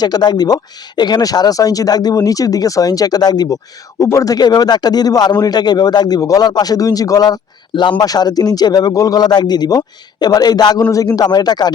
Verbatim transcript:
একটা দাগ দিব, এখানে সাড়ে ছয় ইঞ্চি দাগ দিব, নিচের দিকে ছয় ইঞ্চি একটা দাগ দিব, উপর থেকে এইভাবে দাগটা দিয়ে দিব, হারমোনিটাকে এইভাবে দাগ দিব, গলার পাশে দুই ইঞ্চি, গলার লম্বা সাড়ে তিন ইঞ্চি, এইভাবে গোল গলা দাগ দিয়ে দিব। এবার এই দাগ অনুযায়ী কিন্তু আমরা এটা কাটি।